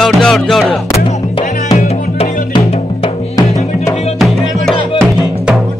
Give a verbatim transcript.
Jauh, jauh, jauh.